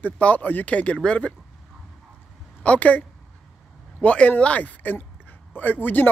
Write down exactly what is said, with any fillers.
the thought or you can't get rid of it? Okay. Well, in life, and you know,